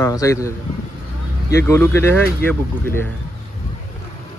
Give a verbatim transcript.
हाँ सही तो ये गोलू के लिए है, ये बुग्गू के लिए है।